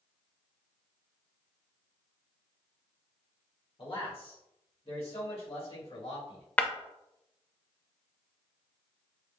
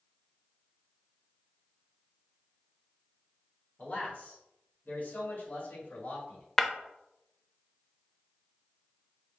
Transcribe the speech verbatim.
Alas, there is so much lusting for loftiness.